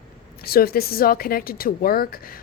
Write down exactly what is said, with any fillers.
So if this is all connected to work